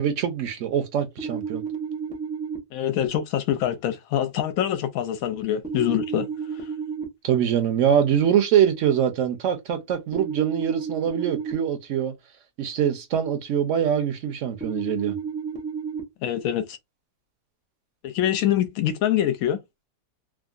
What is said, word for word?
Ve çok güçlü. Off-tank bir şampiyon. Evet evet, çok saçma bir karakter. Ha, tanklara da çok fazla hasar vuruyor düz vuruşla. Tabii canım. Ya düz vuruşla eritiyor zaten. Tak tak tak vurup canının yarısını alabiliyor. Q atıyor. İşte stun atıyor. Bayağı güçlü bir şampiyon Ecelion. Evet evet. Peki ben şimdi git- gitmem gerekiyor.